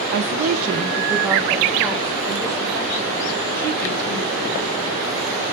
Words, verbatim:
Isolation is regarded as a task and disaffection.